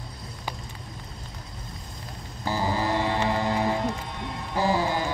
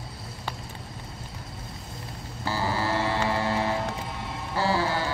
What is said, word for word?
(no speech)